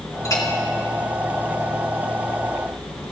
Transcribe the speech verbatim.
(no speech)